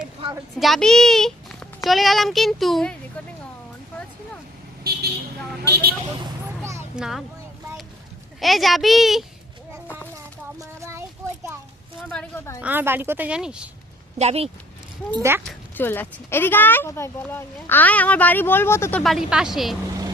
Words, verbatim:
যাবি? চলে গেলাম কিন্তু না। এ যাবি? আমার বাড়ি কোথায় জানিস? যাবি? দেখ চলে যাচ্ছে। এদিকে আয়, আয় আমার বাড়ি বলবো তো, তোর বাড়ির পাশে।